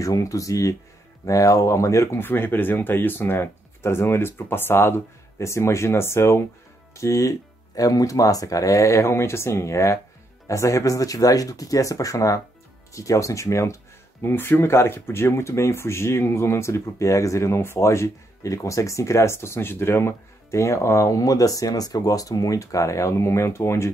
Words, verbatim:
juntos e, né, a maneira como o filme representa isso, né, trazendo eles pro passado, essa imaginação que é muito massa, cara. É, é realmente assim, é essa representatividade do que é se apaixonar, o que é o sentimento. Num filme, cara, que podia muito bem fugir em uns momentos ali pro Piegas, ele não foge, ele consegue sim criar situações de drama. Tem uh, uma das cenas que eu gosto muito, cara, é no momento onde